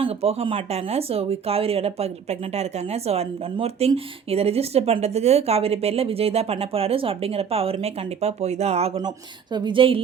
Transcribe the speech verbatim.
அங்கே போக மாட்டாங்க. ஸோ காவேரி வர ப்ரெக்னெண்ட்டாக இருக்காங்க. So and one more thing, இதை ரிஜிஸ்டர் பண்ணுறதுக்கு காவேரி பேரில் விஜய் தான் பண்ண போகிறாரு. ஸோ அப்படிங்கிறப்ப அவருமே கண்டிப்பாக போய் தான் ஆகணும். ஸோ விஜய்